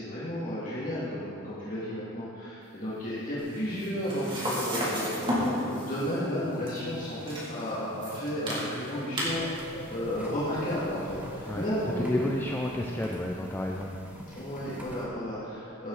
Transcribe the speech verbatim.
C'est vraiment, heu, génial comme comme tu l'as dit maintenant et donc il y a il y a plusieurs donc heu, domaines là où la science en fait a a a fait, heu, une évolution, heu, remarquable en fait. Ouais, ça fait de Même l'évolution en cascade, ouais, non, tu as raison. Ouais, voilà, voilà, heu